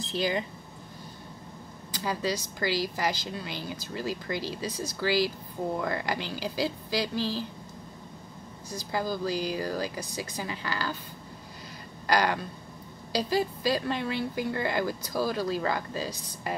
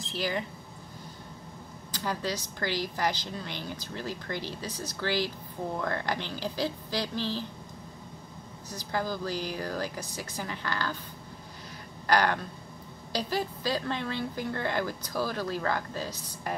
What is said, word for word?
here. I have this pretty fashion ring. It's really pretty. This is great for, I mean, if it fit me, this is probably like a six and a half. Um, if it fit my ring finger, I would totally rock this.